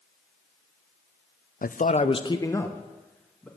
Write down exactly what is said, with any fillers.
I thought I was keeping up.